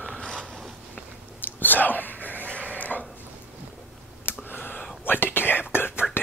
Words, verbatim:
So, what did you have good for dinner?